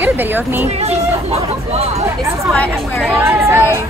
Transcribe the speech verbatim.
Get a video of me. This is what I'm wearing today.